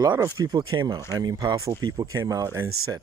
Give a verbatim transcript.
A lot of people came out. I mean, powerful people came out and said,